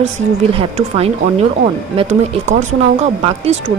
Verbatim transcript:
You will have to find on your own. मैं तुम्हें एक और सुनाऊंगा, बाकी स्टोरी